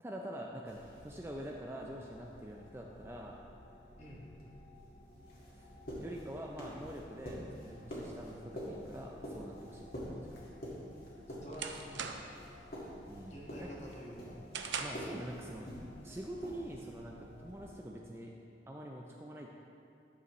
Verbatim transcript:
ただただなんか年が上だから上司になってるような人だったら、うん、よりかはまあ能力で年下の人がいいからそうなってほしいって感じ。仕事にそのなんか友達とか別にあまり持ち込まない